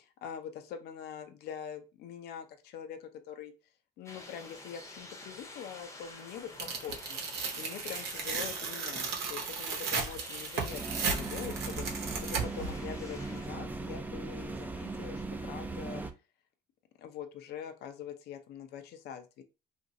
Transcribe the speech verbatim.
А, вот особенно для меня, как человека, который, ну, прям если я к чему-то привыкла, то мне вот комфортно. И мне прям тяжело это менять. То есть это надо прям очень изначально делать, чтобы уже потом оглядываясь назад, я потом заметила, что правда, вот уже, оказывается, я там на два часа сдви